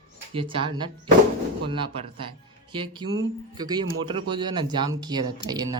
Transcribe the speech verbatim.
ये चार नट खोलना पड़ता है। ये क्यों? क्योंकि ये मोटर को जो है ना जाम किया रहता है ये नट।